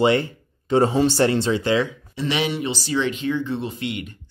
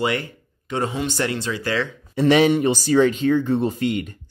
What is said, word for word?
Go to Home Settings right there. And then you'll see right here, Google Feed.